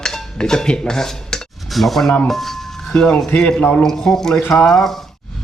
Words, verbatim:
เดี๋ยวจะเผ็ดนะฮะเราก็นำเครื่องเทศเราลงโคกเลยครับ